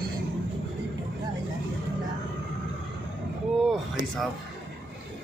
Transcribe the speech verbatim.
ओ भाई साहब